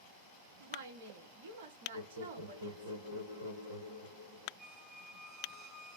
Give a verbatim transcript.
My name. You must not tell what to do.